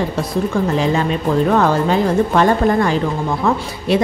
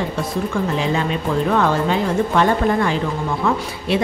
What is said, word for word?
இருக்க சுருக்கங்கள் எல்லாமே போயிடும். அது மாதிரி வந்து பல பலன்னு ஆயிடும் உங்கள் முகம். எதை